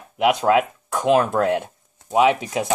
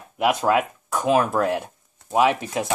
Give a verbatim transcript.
That's right, cornbread. Why? Because